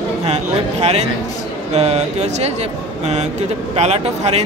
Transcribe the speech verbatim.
হ্যাঁ ওই ফ্যারেঞ্জ কী হচ্ছে যে কী হচ্ছে প্যালাটো ফ্যারেঞ্জ